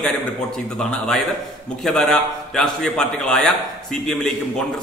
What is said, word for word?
കാര്യം റിപ്പോർട്ട് ചെയ്തതാണ്. അതായത് മുഖ്യധാര രാഷ്ട്രീയ പാർട്ടികളായ സി പി എമ്മിലേക്കും കോൺഗ്രസ്